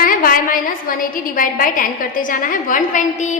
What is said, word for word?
है y minus one eighty divide by ten करते जाना है। One twenty